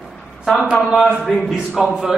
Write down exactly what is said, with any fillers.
Some commas bring discomfort.